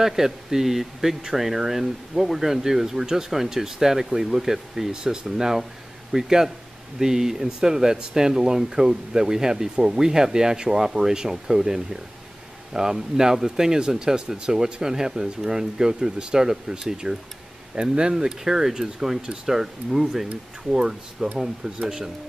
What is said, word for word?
Back at the big trainer, and what we're going to do is we're just going to statically look at the system. Now we've got the, instead of that standalone code that we had before, we have the actual operational code in here. Um, now the thing isn't tested, so what's going to happen is we're going to go through the startup procedure, and then the carriage is going to start moving towards the home position.